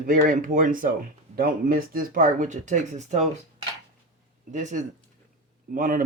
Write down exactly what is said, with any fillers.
Very important, so don't miss this part with your Texas toast. This is one of the